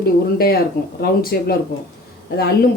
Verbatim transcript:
இப்படி உருண்டையாக இருக்கும், ரவுண்ட் ஷேப்பில் இருக்கும். அது அள்ளும்